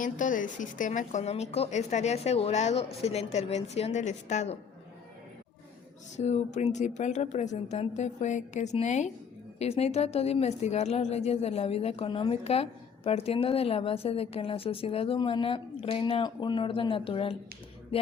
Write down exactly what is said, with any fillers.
del sistema económico estaría asegurado sin la intervención del Estado. Su principal representante fue Quesnay. Quesnay trató de investigar las leyes de la vida económica partiendo de la base de que en la sociedad humana reina un orden natural.